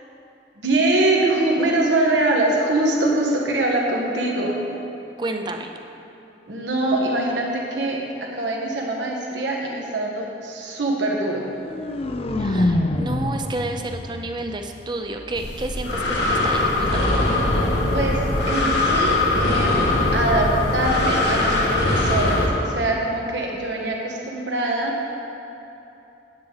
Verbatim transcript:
Bien, ju- menos mal me hablas. Justo, justo quería hablar contigo. Cuéntame. No, imagínate que acabo de iniciar la maestría y me está dando súper duro. No, es que debe ser otro nivel de estudio. ¿Qué, qué sientes que se te está dificultando? Pues en sí, em, adaptarme a los profesores. O sea, como que yo venía acostumbrada